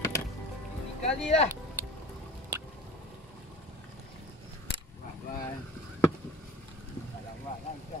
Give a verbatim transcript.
Ini kali lah. Lambat lah. Lambat lah.